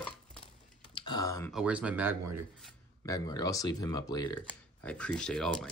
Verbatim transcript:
Um, oh, where's my mag mortar? Mag mortar, I'll sleeve him up later. I appreciate all my